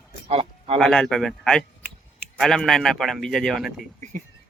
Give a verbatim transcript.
હાલ હાલ ભાઈ બેન હાલ હાલ આમ ના ના પણ બીજા જેવા નથી.